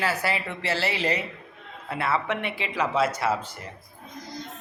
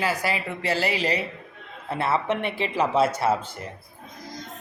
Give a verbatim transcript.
સાઠ રૂપિયા લઈ લે અને આપણને કેટલા પાછા આપશે?